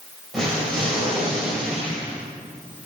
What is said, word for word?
(no speech)